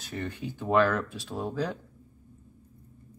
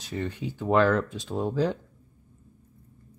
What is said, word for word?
to heat the wire up just a little bit.